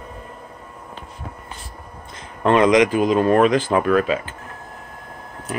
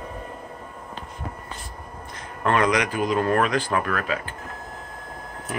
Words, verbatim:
I'm going to let it do a little more of this, and I'll be right back.